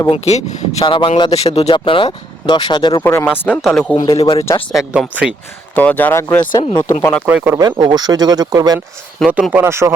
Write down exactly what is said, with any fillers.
এবং কি সারা বাংলাদেশে যদি আপনারা দশ হাজারের উপরে মাছ নেন তাহলে হোম ডেলিভারি চার্জ একদম ফ্রি। তো যারা আগ্রহী আছেন নতুন পোনা ক্রয় করবেন অবশ্যই যোগাযোগ করবেন। নতুন পোনা সহ